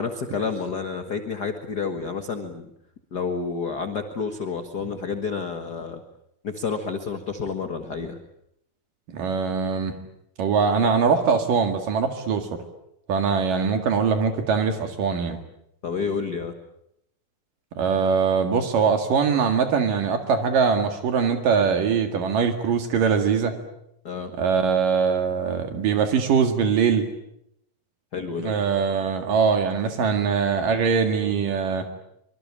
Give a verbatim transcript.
نفس الكلام والله، انا فايتني حاجات كتير قوي. يعني مثلا لو عندك الاقصر واسوان، الحاجات دي انا نفسي اروحها، لسه ما رحتهاش ولا مره الحقيقه. أم، هو انا انا رحت اسوان بس ما رحتش الاقصر. فانا يعني ممكن اقول لك ممكن تعمل ايه في اسوان يعني. طب ايه، قول لي اه. أه بص، هو اسوان عامه يعني اكتر حاجه مشهوره ان انت ايه تبقى نايل كروز كده لذيذه. اه، أه بيبقى فيه شوز بالليل. حلو ده. اه آه، يعني مثلا آه، اغاني، آه،